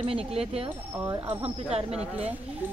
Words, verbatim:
में निकले थे और अब हम प्रचार में निकले हैं।